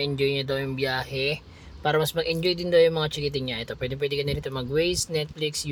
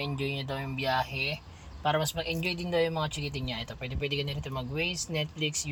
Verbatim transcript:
enjoy niya daw yung biyahe. Para mas mag-enjoy din daw yung mga chikitin niya. Ito, pwede pwede ka na rito mag-Waze, Netflix,